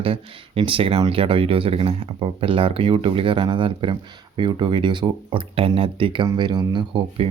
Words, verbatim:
ഇൻസ്റ്റാഗ്രാമിലേക്കാട്ടോ videos എടുക്കണേ. അപ്പോൾ ഇപ്പോൾ എല്ലാവർക്കും യൂട്യൂബിൽ കയറാനാണ് താല്പര്യം. യൂട്യൂബ് വീഡിയോസ് ഒട്ടനധികം വരുമെന്ന് ഹോപ്പ് ചെയ്യുന്നു.